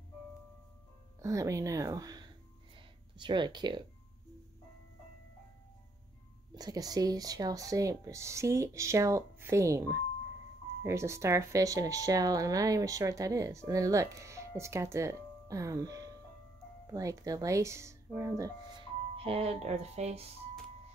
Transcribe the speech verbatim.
let me know. It's really cute. It's like a seashell theme. Seashell theme. There's a starfish and a shell, and I'm not even sure what that is. And then look, it's got the um, like the lace around the head or the face.